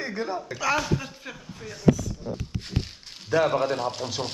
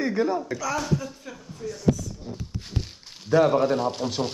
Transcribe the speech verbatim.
قلها دابا غادي نهبطو نشوف